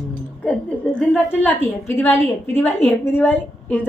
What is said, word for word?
दिन रात चिल्लाती है happy Diwali happy Diwali happy Diwali.